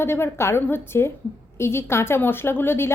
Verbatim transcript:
দেওয়ার কারণ হচ্ছে এই যে কাঁচা মশলাগুলো দিলাম,